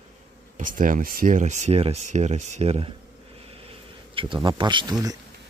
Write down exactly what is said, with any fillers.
Постоянно серо, серо, серо, серо. Что-то на пар, что ли?